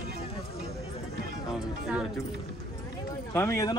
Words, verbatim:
స్వామి ఏదైనా